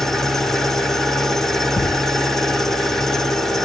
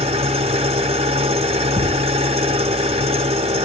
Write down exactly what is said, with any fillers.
(no speech)